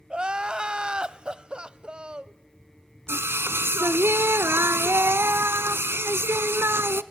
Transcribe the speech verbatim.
So here I am, it's in my